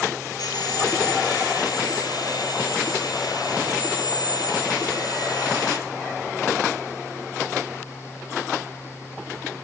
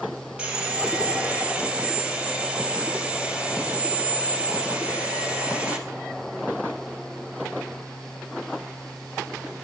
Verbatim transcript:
(no speech)